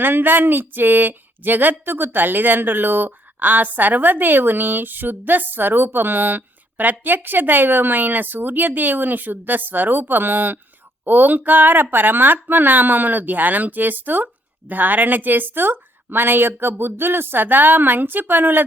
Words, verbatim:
ఆనందాన్నిచ్చే జగత్తుకు తల్లిదండ్రులు, ఆ సర్వదేవుని శుద్ధ స్వరూపము, ప్రత్యక్ష దైవమైన సూర్యదేవుని శుద్ధ స్వరూపము, ఓంకార పరమాత్మ నామమును ధ్యానం చేస్తూ ధారణ చేస్తూ మన యొక్క బుద్ధులు సదా మంచి పనుల